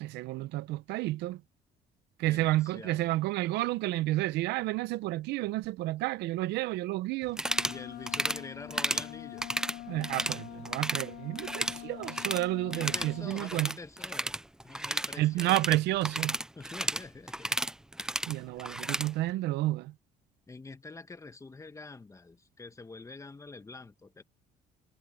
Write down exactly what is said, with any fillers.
ese Gollum está tostadito. Que se van con, sí, que se van con el Gollum, que le empieza a decir, ay, vénganse por aquí, vénganse por acá, que yo los llevo, yo los guío. Y el bicho que quería era robar el anillo. Eh, ah, pues, no va a creer. Precioso, era lo digo que decía, eso sí me acuerdo. El, no, precioso. Ya no vale, que tú estás en droga. En esta es la que resurge Gandalf, que se vuelve Gandalf el blanco.